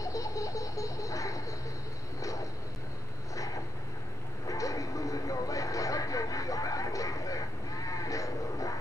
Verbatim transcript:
Maybe losing your legs will help you lead a pathway there.